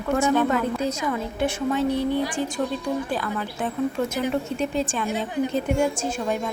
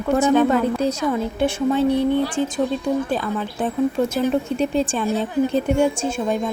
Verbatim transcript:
তারপর আমি বাড়িতে এসে অনেকটা সময় নিয়ে নিয়েছি ছবি তুলতে। আমার তো এখন প্রচণ্ড খিদে পেয়েছে, আমি এখন খেতে যাচ্ছি। সবাই ভালো